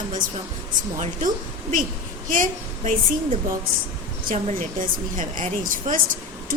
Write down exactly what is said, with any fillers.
numbers from small to big. Here, by seeing the box jumbled letters, we have arranged first